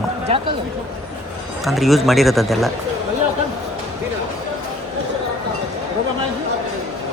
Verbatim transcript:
ಅಂದ್ರೆ ಯೂಸ್ ಮಾಡಿರೋದೆಲ್ಲ